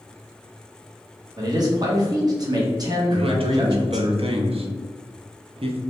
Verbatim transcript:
But it is quite a feat to make ten correct judgments. Better things. He